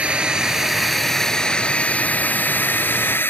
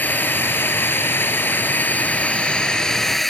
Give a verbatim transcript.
(no speech)